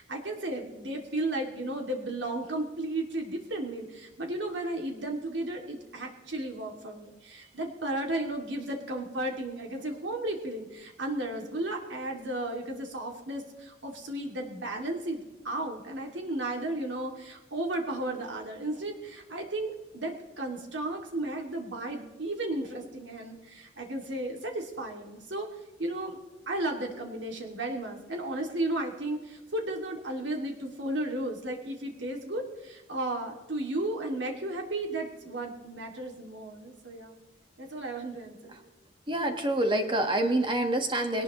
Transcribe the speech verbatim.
I can say they feel like, you know, they belong completely differently. But you know, when I eat them together, it actually works for me. That paratha, you know, gives that comforting, I can say, homely feeling. And the rasgulla adds, uh, you can say, softness of sweet that balance it out. And I think neither, you know, overpower the other. Instead, I think that constructs make the bite even interesting and I can say satisfying. So, you know, I love that combination very much. And honestly, you know, I think food does not always need to follow rules. Like if it tastes good uh, to you and make you happy, that's what matters more. So yeah, that's all I want to answer. Yeah, true. Like, uh, I mean, I understand their